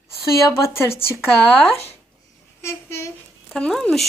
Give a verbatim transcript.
Suya batır çıkar. Tamam mı?